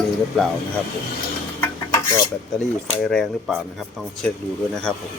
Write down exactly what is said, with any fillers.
มีหรือเปล่านะครับผมแล้วก็แบตเตอรี่ไฟแรงหรือเปล่านะครับต้องเช็คดูด้วยนะครับผม